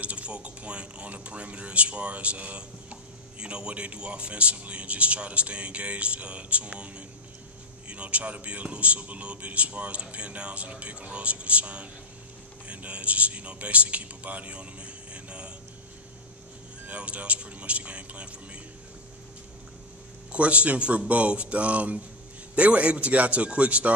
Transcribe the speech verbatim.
Is the focal point on the perimeter as far as uh, you know what they do offensively, and just try to stay engaged uh, to them, and you know try to be elusive a little bit as far as the pin downs and the pick and rolls are concerned, and uh, just you know basically keep a body on them, and, and uh, that was that was pretty much the game plan for me. Question for both. Um, they were able to get out to a quick start.